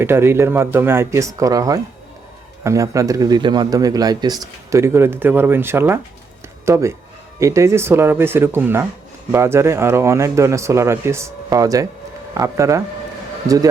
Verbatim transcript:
এটা রিলের মাধ্যমে আইপিএস করা হয়। আমি আপনাদেরকে রিলের মাধ্যমে এগুলো আইপিএস তৈরি করে দিতে পারবো ইনশাল্লাহ। তবে এটাই যে সোলার আইপিএস এরকম না, বাজারে আরও অনেক ধরনের সোলার আইপিএস পাওয়া যায়। আপনারা যদি